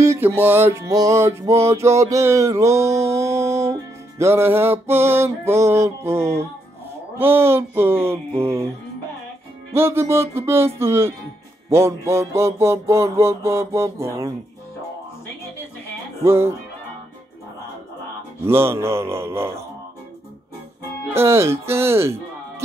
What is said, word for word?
We can march, march, march all day long. Gotta have fun, fun, fun. Fun, fun, fun. Nothing but the best of it. Fun, fun, fun, fun, fun, fun, fun, fun, fun. Sing it, Mister S. Well, la, la, la, la. Hey, hey.